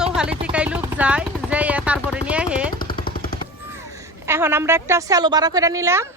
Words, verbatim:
খালি থেকেই লোক যায় যে তারপরে নিয়ে হে এখন আমরা একটা স্যালো ভাড়া করে নিলাম